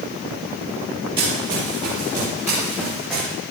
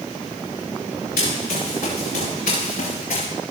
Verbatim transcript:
(no speech)